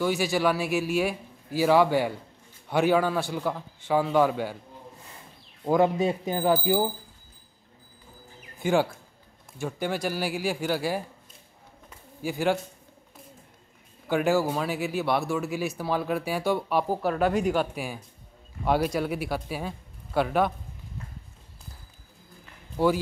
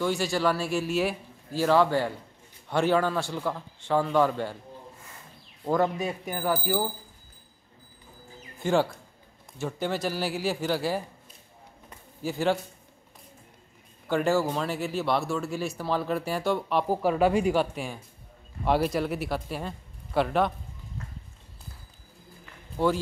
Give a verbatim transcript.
तो इसे चलाने के लिए ये रहा बैल, हरियाणा नस्ल का शानदार बैल। और अब देखते हैं साथियों फिरक, झुट्टे में चलने के लिए फिरक है। ये फिरक करडे को घुमाने के लिए, भाग दौड़ के लिए इस्तेमाल करते हैं। तो आपको करडा भी दिखाते हैं, आगे चल के दिखाते हैं करडा। और